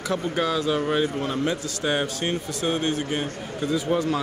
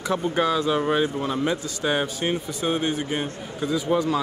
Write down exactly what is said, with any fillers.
A couple guys already, but when I met the staff, seeing the facilities again, because this was my